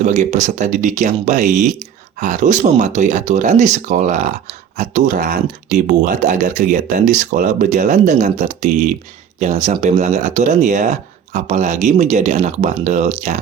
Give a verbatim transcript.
Sebagai peserta didik yang baik, harus mematuhi aturan di sekolah. Aturan dibuat agar kegiatan di sekolah berjalan dengan tertib. Jangan sampai melanggar aturan ya, apalagi menjadi anak bandel.